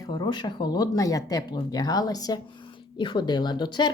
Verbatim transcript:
Хороша, холодна, я тепло вдягалася і ходила до церкви.